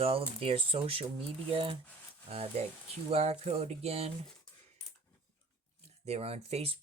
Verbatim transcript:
all of their social media. Uh, that Q R code again. They're on Facebook.